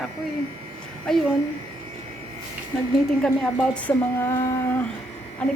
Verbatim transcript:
Ako eh. Ayun, nag-meeting kami about sa mga